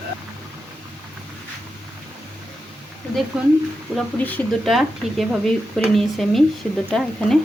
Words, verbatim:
দেখুন পুরোপুরি সিদ্ধটা ঠিক এভাবেই করে নিয়েছি আমি সিদ্ধটা এখানে।